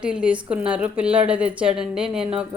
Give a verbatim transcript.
టీలు తీసుకున్నారు. పిల్లాడే తెచ్చాడండి. నేను ఒక